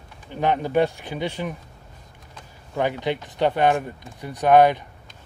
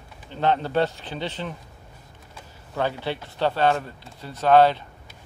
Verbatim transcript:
not in the best condition, but I can take the stuff out of it that's inside.